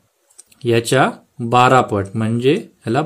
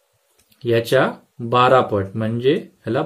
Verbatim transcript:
याच्या बारा पट म्हणजे ह्याला